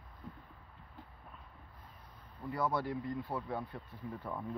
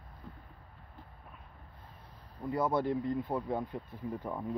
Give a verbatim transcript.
Und ja, bei dem Bienenvolk wären vierzig Liter angekommen.